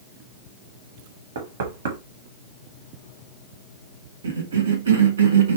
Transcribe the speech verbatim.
(no speech)